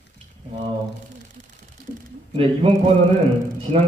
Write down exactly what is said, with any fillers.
어, 네, 이번 코너는 지난